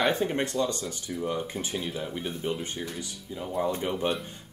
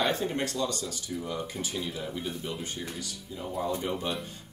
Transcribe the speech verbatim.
I think it makes a lot of sense to uh, continue that. We did the Builder series, you know, a while ago, but